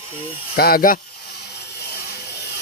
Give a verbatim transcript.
Kaaga.